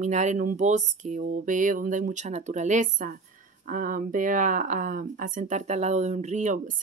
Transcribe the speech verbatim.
caminar en un bosque o ve donde hay mucha naturaleza, um, ve a, a, a sentarte al lado de un río.